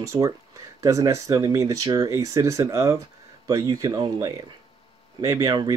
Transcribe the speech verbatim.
sort. Doesn't necessarily mean that you're a citizen of, but you can own land. Maybe I'm reading